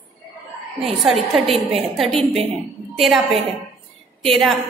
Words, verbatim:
नहीं sorry thirteen पे है, थर्टीन पे है, तेरह पे है, तेरह